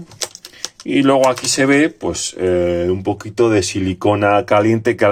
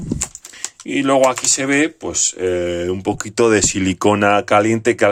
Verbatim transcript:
Y luego aquí se ve pues eh, un poquito de silicona caliente que